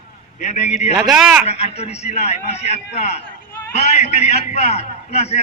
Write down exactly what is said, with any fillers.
Dia bagi dia Laga. Antoni Silai, masih Akbar. Baik kali Akbar. Plus